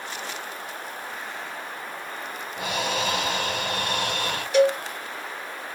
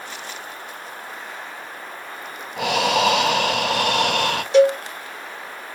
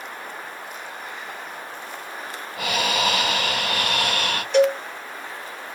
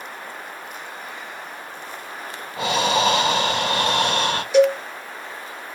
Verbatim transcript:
(no speech)